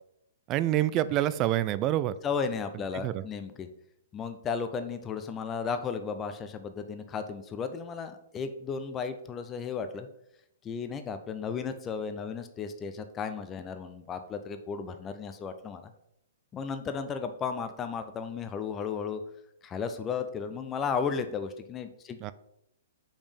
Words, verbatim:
आणि नेमकी आपल्याला सवय नाही. बरोबर. सवय नाही अगदी आपल्याला खरं. नेमकी. मग त्या लोकांनी थोडंसं मला दाखवलं, की बाबा अशा-अशा पद्धतीने खा तुम्ही. सुरुवातीला मला एक दोन बाईट थोडंसं हे वाटलं, की नाही का आपलं नवीनच चव आहे, नवीनच टेस्ट आहे, याच्यात काय मजा येणार म्हणून. आपलं तर काही पोट भरणार नाही असं वाटलं मला. मग नंतर-नंतर गप्पा मारता-मारता मग मी हळू, हळू-हळू खायला सुरुवात केलं. मग मला आवडल्या त्या गोष्टी, की नाही ठीक हां.